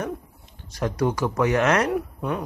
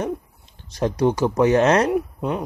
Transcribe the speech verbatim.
Satu keupayaan.